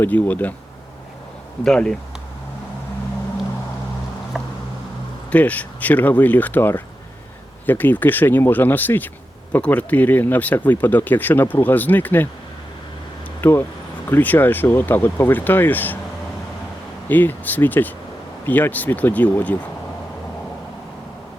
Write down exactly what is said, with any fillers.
діода. Далі. Теж черговий ліхтар, який в кишені можна носити по квартирі на всяк випадок. Якщо напруга зникне, то включаєш його так от, повертаєш і світять п'ять світлодіодів.